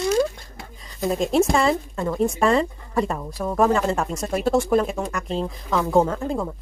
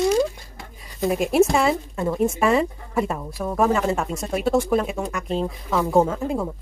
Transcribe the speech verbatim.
Nilagay instant, ano, instant palitaw. So, gawa muna ako ng toppings. So, ito, ito toast ko lang itong aking um, goma. Ano ba yung goma?